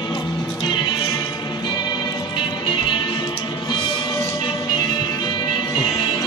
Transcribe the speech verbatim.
(no speech)